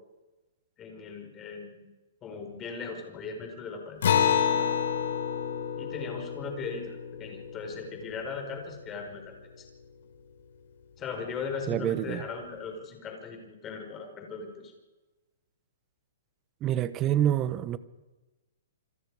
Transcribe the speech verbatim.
en el, en- como bien lejos, como a diez metros de la pared. Y teníamos una piedrita pequeña. Entonces, el que tirara la carta se quedaba con la carta esa. O sea, el objetivo era La simplemente piedrita. dejar al al otro sin cartas y tú tener todas las cartas del peso. Mira que no, no.